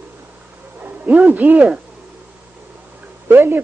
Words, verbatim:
E um dia, ele